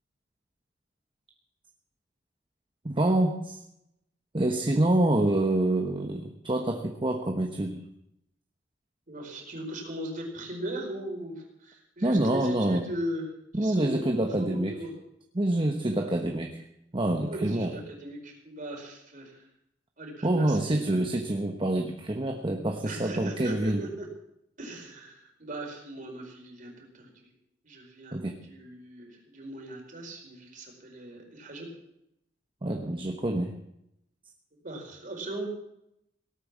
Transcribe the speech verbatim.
Bon, et sinon, euh, toi, t'as fait quoi comme étude? Bah, tu veux que je commence dès le primaire ou Non, juste les non, études non, euh, qui non, les études sont vraiment académiques. cool? Les études académiques. Ah, le Ah, les études primaire. académiques. Bah, f- euh, ah, les primaires, Oh, oh, si tu, c'est... si tu veux parler du primaire, t'as t'as fait ça dans quelle ville? Bah, f- moi, ma ville, il est un peu perdu. Je viens Ok, du, du Moyen Atlas, une ville qui s'appelle euh, El Hajeb. ouais, je connais. Bah, f- absolument.